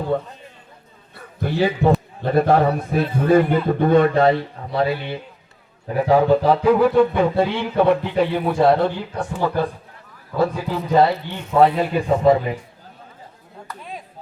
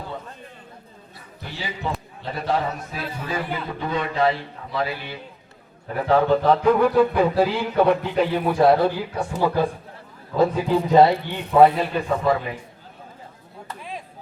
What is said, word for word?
हुआ तो ये लगातार हमसे जुड़े हुए तो डू और डाई हमारे लिए लगातार बताते हुए तो बेहतरीन कबड्डी का ये मुजाहिरा और ये कसमकस कौन सी टीम जाएगी फाइनल के सफर में।